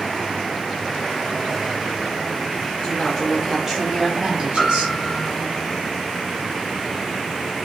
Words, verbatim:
Do not look at trigger bandages.